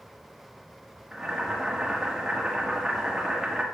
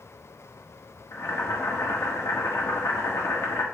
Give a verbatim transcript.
(no speech)